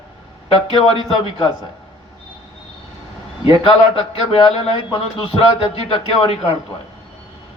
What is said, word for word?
टक्केवारीचा विकास आहे. एकाला टक्के मिळाले नाहीत म्हणून दुसरा त्याची टक्केवारी काढतोय.